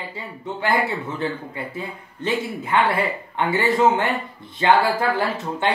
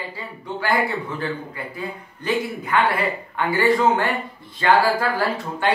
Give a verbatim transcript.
कहते हैं दोपहर के भोजन को कहते हैं, लेकिन ध्यान रहे अंग्रेजों में ज्यादातर लंच होता है